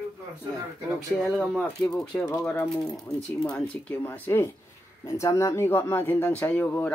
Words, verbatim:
Ukselga ma kibukse khogara mu unchi ma anchi ke ma se men samna mi got ma thindang sayo bo